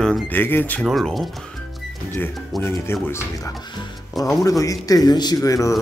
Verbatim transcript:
네 개 채널로 이제 운영이 되고 있습니다. 어, 아무래도 이때 연식에는